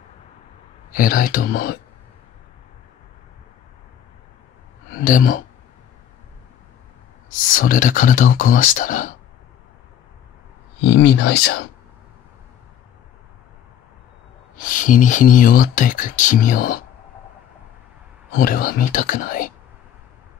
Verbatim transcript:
偉いと思う。でも、それで体を壊したら、意味ないじゃん。日に日に弱っていく君を、俺は見たくない。